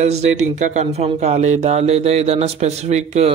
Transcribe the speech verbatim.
date ఇంకా confirm కాలేదా లేదా ఏదైనా స్పెసిఫిక్